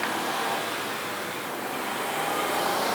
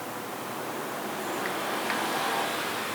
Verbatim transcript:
(no speech)